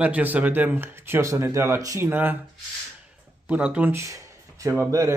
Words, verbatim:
Mergem să vedem ce o să ne dea la cină. Până atunci, ceva bere.